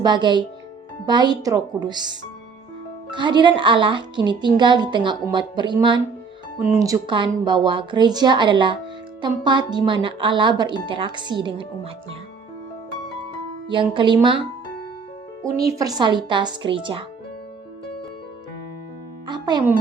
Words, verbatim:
sebagai bait Roh Kudus. Kehadiran Allah kini tinggal di tengah umat beriman, menunjukkan bahwa gereja adalah tempat di mana Allah berinteraksi dengan umatnya. Yang kelima, universalitas gereja. Apa yang